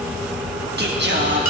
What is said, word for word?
Good job.